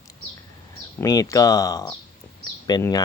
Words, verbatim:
มีดก็เป็นงาน